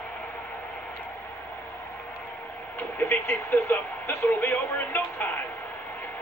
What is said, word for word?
If he keeps this up, this will be over in no time.